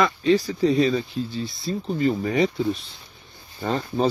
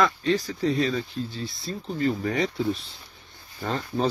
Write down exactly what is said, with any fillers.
Esse terreno aqui de cinco mil metros, tá? Nós